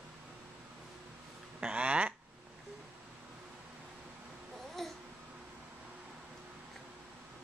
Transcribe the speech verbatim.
Ah.